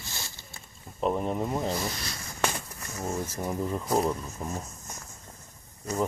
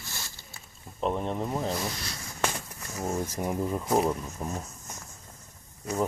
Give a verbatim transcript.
Опалення немає, але вулиці не дуже холодно, тому